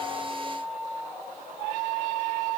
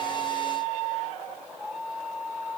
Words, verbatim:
(no speech)